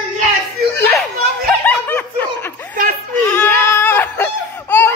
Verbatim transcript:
Yes, you like mommy. I love you too. That's me. Yes. Oh